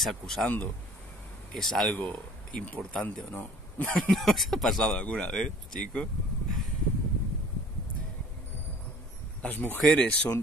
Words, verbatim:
acusando es algo importante o no. ¿No os ha pasado alguna vez, chicos? Las mujeres son